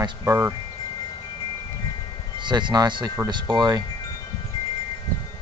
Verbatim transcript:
Nice burr. Sits nicely for display.